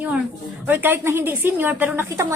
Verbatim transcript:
Or kahit na hindi senior, pero nakita mo